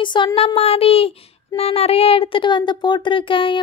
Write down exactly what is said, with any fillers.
சொன்ன மாதிரி நான் நிறைய எடுத்துட்டு வந்து போட்டிருக்கேன்.